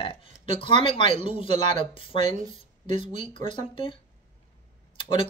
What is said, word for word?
that. The karmic might lose a lot of friends this week or something. Or the